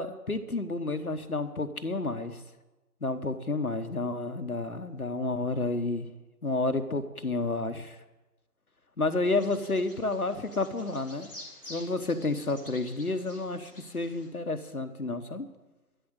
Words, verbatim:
Pitbull mesmo, acho que dá um pouquinho mais. Dá um pouquinho mais, dá uma, dá, dá uma hora e uma hora e pouquinho, eu acho. Mas aí é você ir para lá e ficar por lá, né? Quando você tem só três dias, eu não acho que seja interessante não, sabe?